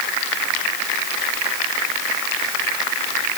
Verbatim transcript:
(no speech)